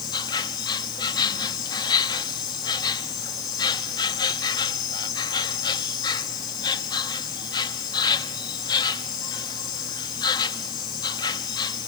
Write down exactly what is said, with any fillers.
(no speech)